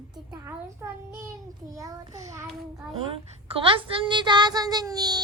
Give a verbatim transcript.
이제 다음 손님 들여오세요 하는 거예요? 응, 고맙습니다, 선생님.